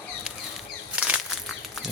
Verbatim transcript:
(no speech)